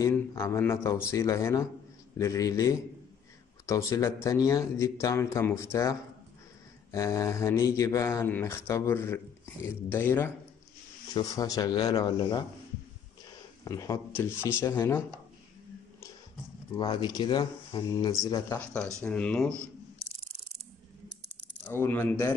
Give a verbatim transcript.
عملنا توصيلة هنا للريلي، والتوصيلة التانية دي بتعمل كمفتاح. آه هنيجي بقى نختبر الدايرة نشوفها شغالة ولا لا. هنحط الفيشة هنا وبعد كده هننزلها تحت عشان النور. اول ما ندار